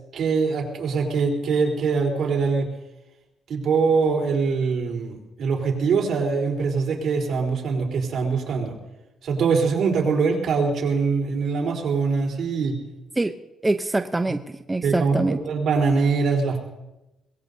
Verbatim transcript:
Que, a- o sea, que, que, que- ¿cuál era el tipo, el, el objetivo? O sea, empresas de qué estaban buscando, qué estaban buscando. O sea, todo eso se junta con lo del caucho en, en el Amazonas y Sí, exactamente, que vamos, exactamente. las bananeras, la